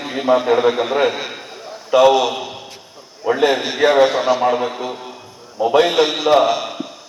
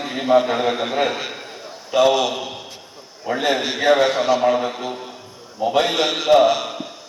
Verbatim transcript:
ಈ ಮಾತು ಹೇಳ್ಬೇಕಂದ್ರೆ, ತಾವು ಒಳ್ಳೆ ವಿದ್ಯಾಭ್ಯಾಸನ ಮಾಡಬೇಕು. ಮೊಬೈಲ್ ಎಲ್ಲ